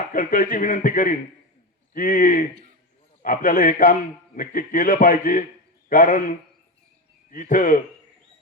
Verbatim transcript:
कळकळीची विनंती करीन की आपल्याला हे काम नक्की केलं पाहिजे, कारण इथं